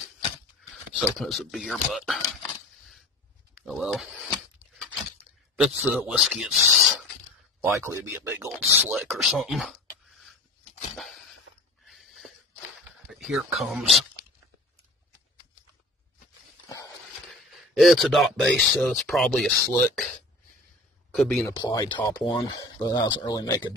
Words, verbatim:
Something that's a beer, but oh well. If it's a whiskey, it's likely to be a big old slick or something. But here comes. It's a dot base, so it's probably a slick. Could be an applied top one, but that doesn't really make a